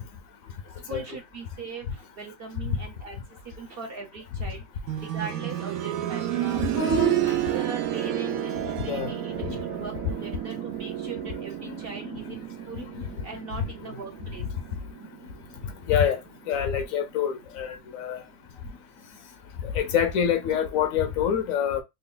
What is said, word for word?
School should be safe, welcoming, and accessible for every child, regardless of their background. Teachers, parents, and community leaders should work together to make sure that every child is in school and not in the workplace. Yeah, yeah, yeah, like you have told, and uh, exactly like we have what you have told. Uh,